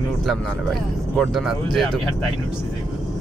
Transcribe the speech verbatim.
উঠলাম না ভাই বর্ধনা যেহেতু